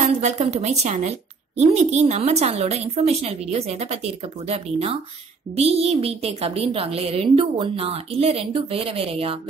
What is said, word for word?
and welcome to my channel. இன்னைக்கு நம்ம சேனலோட இன்ஃபர்மேஷனல் வீடியோஸ் எதை பத்தி இருக்க போகுது அப்படின்னா, பிஇ பிடெக் அப்படின்றாங்களே ரெண்டும் ஒன்னா இல்ல ரெண்டும் வேற வேறையா,